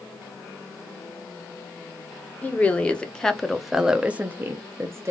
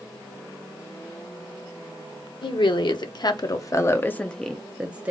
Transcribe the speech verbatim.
"He really is a capital fellow, isn't he?" said